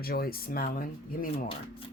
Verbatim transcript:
Enjoyed smelling. Give me more.